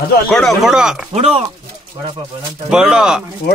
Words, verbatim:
ಕೊಡು ಕೊಡು ಕೊಡು ಕೊಡು